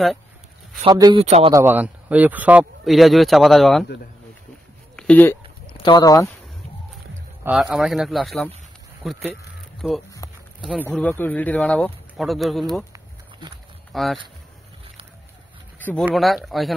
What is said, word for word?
সব দেখছি চা পাতা বাগান, ওই যে সব এরিয়া জুড়ে চা পাতা বাগান, এই যে চা পাতা বাগান। আর আমরা এখানে একটু আসলাম ঘুরতে, তো এখন ঘুরবো, একটু রিল টিল বানাবো, ফটো তুলবো, আর কিছু বলবো না।